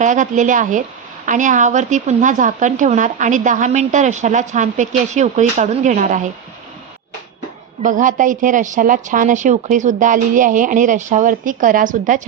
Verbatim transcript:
पाकळ्या घातलेल्या आहेत आणि ह्यावरती पुन्हा झाकण ठेवणार आणि दहा मिनटं रश्श्याला छानपैकी अशी उकळी काढून घेणार आहे। बघा आता इथे रश्श्याला छान अशी उकळीसुद्धा आलेली आहे आणि रश्श्यावरती करासुद्धा